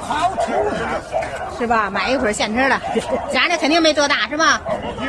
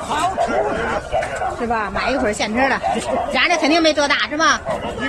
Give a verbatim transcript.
是吧？买一会儿现成的，家里肯定没多大是吧？